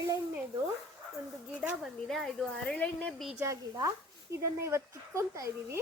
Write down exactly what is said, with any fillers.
ಹರಳೆಣ್ಣೆದು ಒಂದು ಗಿಡ ಬಂದಿದೆ, ಇದು ಹರಳೆಣ್ಣೆ ಬೀಜ ಗಿಡ. ಇದನ್ನ ಇವತ್ತು ಕಿತ್ಕೊಂತಾ ಇದೀವಿ.